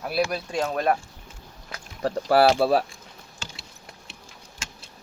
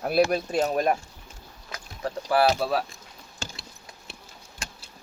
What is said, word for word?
Ang level three ang wala. Pa, pa baba.